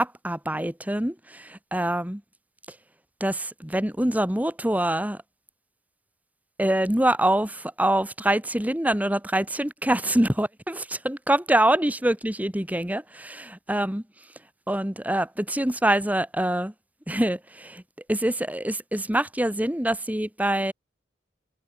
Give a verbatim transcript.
abarbeiten, ähm, dass wenn unser Motor äh, nur auf, auf drei Zylindern oder drei Zündkerzen läuft, dann kommt er auch nicht wirklich in die Gänge. Ähm, und äh, beziehungsweise äh, es ist, es, es macht ja Sinn, dass sie bei